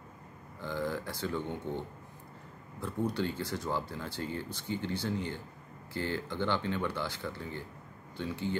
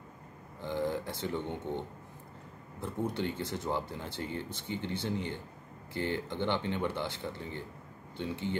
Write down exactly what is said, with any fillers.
ऐसे लोगों को भरपूर तरीके से जवाब देना चाहिए। उसकी एक रीज़न ये है कि अगर आप इन्हें बर्दाश्त कर लेंगे तो इनकी ये